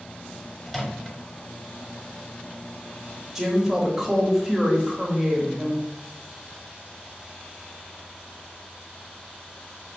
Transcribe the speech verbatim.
Jim felt a cold fury permeating him.